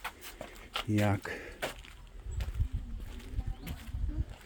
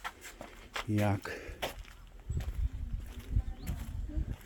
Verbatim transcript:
jak